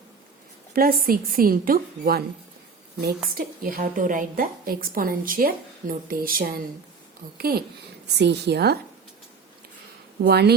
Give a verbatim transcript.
plus six into one. Next you have to write the exponential notation. Okay, see here, one